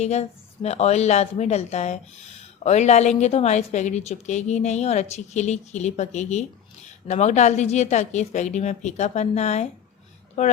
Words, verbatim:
इसमें ऑयल लाजमी डलता है। ऑयल डालेंगे तो हमारी स्पैगेटी चिपकेगी नहीं और अच्छी खिली खिली पकेगी। नमक डाल दीजिए ताकि स्पैगेटी में फीकापन ना आए।